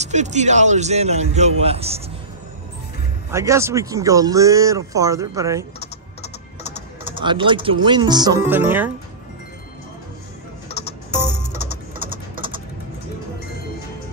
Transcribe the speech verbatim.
fifty dollars in on Go West. I guess we can go a little farther, but I, I'd like to win something here.